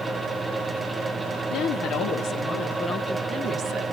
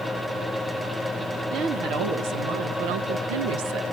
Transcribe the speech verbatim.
Nem, hát ahhoz van, akkor Uncle Henry said.